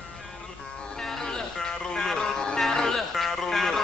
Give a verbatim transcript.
Battle up. Battle up. Battle up. Battle up.